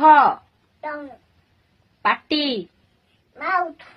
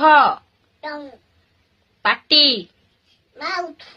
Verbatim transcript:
H. Tongue. Patti. Mouth.